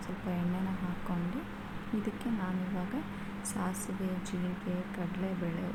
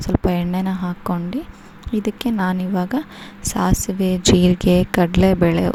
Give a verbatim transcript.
ಸ್ವಲ್ಪ ಎಣ್ಣೆನ ಹಾಕ್ಕೊಂಡು ಇದಕ್ಕೆ ನಾನಿವಾಗ ಸಾಸಿವೆ ಜೀರಿಗೆ ಕಡಲೆಬೇಳೆ